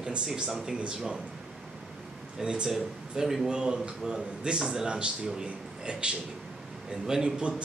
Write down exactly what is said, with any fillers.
You can see if something is wrong. And it's a very well, well, this is the lunch theory, actually. And when you put